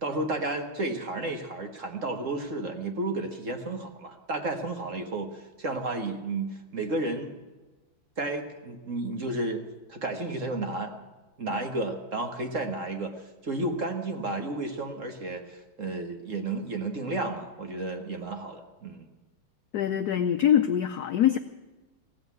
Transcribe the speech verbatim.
到时候大家这一茬儿那一茬儿产到处都是的，你不如给它提前分好嘛，大概分好了以后，这样的话，你你每个人该你你就是他感兴趣，他就拿拿一个，然后可以再拿一个，就是又干净吧，又卫生，而且呃也能也能定量嘛，我觉得也蛮好的，嗯。对对对，你这个主意好，因为小